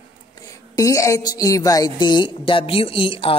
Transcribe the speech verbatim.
T H E Y, they, W E R.